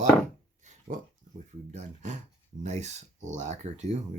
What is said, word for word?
bottom, well, which we've done nice lacquer too.